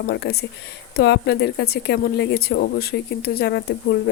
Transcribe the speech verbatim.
আমার কাছে। তো আপনাদের কাছে কেমন লেগেছে অবশ্যই কিন্তু জানাতে ভুলবেন।